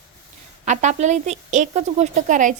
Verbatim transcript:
आता आपल्याला इथे एकच गोष्ट करायची